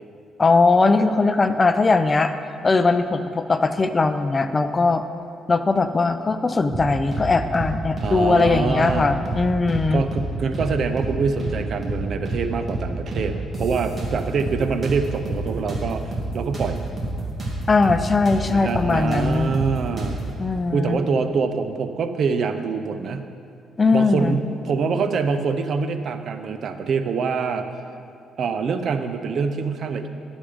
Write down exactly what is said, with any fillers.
อ๋อนี่คือเขาเรียกกันอ่าถ้าอย่างเงี้ยเออมันมีผลกระทบต่อประเทศเราอย่างเงี้ยเราก็เราก็แบบว่าก็ก็สนใจก็แอบอ่านแอบอ๋ดูอะไรอย่างเงี้อยค่ะอืมก็ก็ก็ก็แสดงว่าคุณอุ้ยสนใจการเมืองในประเทศมากกว่าต่างประเทศเพราะว่าต่างประเทศคือถ้ามันไม่ได้ส่งผลกระทบกับเราก็เราก็ปล่อยอ่าใช่ใช่อ่ประมาณนั้นาอือุ้ยแต่ว่าตัวมตัวผมผมก็พยายามดูหมดนะอืบางคนมผมว่าเข้าใจบางคนที่เขาไม่ได้ตามการเมืองต่างประเทศเพราะว่าเอ่อเรื่องการเมืองมันเป็นเรื่องที่ค่อนข้างละเอียด